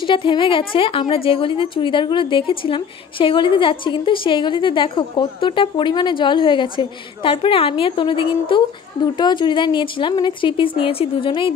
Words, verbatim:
বৃষ্টিটা থেমে গেছে। আমরা যে গলিতে চুড়িদারগুলো দেখেছিলাম সেই গলিতে যাচ্ছি, কিন্তু সেই গলিতে দেখো কতটা পরিমাণে জল হয়ে গেছে। তারপরে আমি আর তনুদি কিন্তু দুটো চুড়িদার নিয়েছিলাম, মানে থ্রি পিস নিয়েছি দুজনেই।